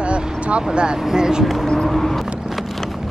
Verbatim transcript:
Uh, top of that measure.